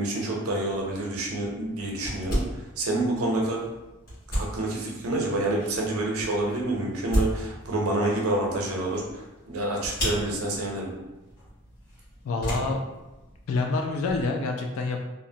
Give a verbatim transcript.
için çok daha iyi olabilir düşünüyor, diye düşünüyorum. Senin bu konudaki hakkındaki fikrin acaba? Yani sence böyle bir şey olabilir mi? Mümkün mü? Bunun bana ne gibi avantajları olur? Yani açıklayabilirsen sevinirim. Valla planlar güzel ya. Gerçekten yap